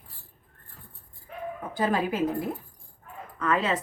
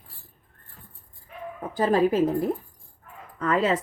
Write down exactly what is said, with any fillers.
ఒకసారి మరిగిపోయిందండి. ఆయిల్ వేస్తాను.